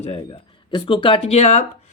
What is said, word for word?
जाएगा। इसको काटिए आप।